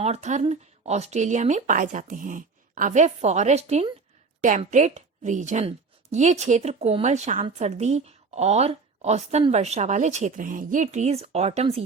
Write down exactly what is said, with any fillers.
Northern Australia में पाए जाते हैं। अब है फॉरेस्ट इन टेम्परेट रीजन। ये क्षेत्र कोमल शांत सर्दी और औसतन वर्षा वाले क्षेत्र हैं। ये ट्रीज ऑटम